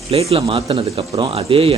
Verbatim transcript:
பிளேட்டில் மாற்றினதுக்கப்புறம் அதே